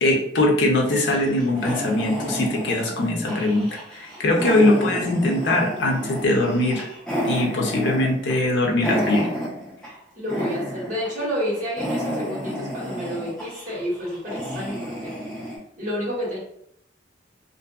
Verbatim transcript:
Eh, porque no te sale ningún pensamiento si te quedas con esa pregunta. Creo que hoy lo puedes intentar antes de dormir y posiblemente dormirás bien. Lo voy a hacer. De hecho, lo hice ahí en esos segunditos cuando me lo dijiste y fue súper extraño porque lo único que tenía